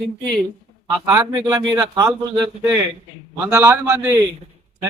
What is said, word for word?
ఆ కార్మికుల మీద కాల్పులు జరిపితే వందలాది మంది